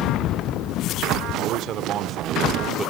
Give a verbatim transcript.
Always had a bonfire, but